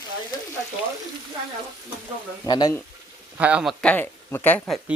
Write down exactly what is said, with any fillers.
ngàyนั้นphảiเอามาcáiมาcái phải